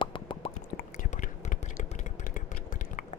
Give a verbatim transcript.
Get buddy, buddy, buddy, buddy, buddy, buddy, buddy.